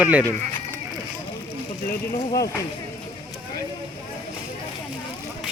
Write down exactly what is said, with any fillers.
Cutlery કટલેરીનો શું ભાવ છે?